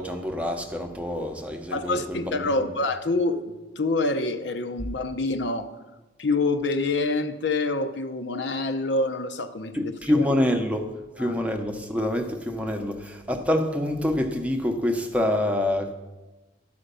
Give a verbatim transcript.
Ciamburrasco, era un po', sai... Ma scusa ti interrompo, tu, tu eri, eri un bambino più obbediente o più monello, non lo so come ti definisco. Più monello, più monello, assolutamente più monello. A tal punto che ti dico questa...